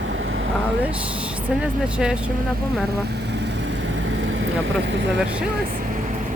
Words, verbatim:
Але ж це не означає, що вона померла. Вона просто завершилась